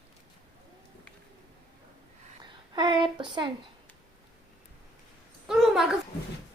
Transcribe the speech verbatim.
hundred percent.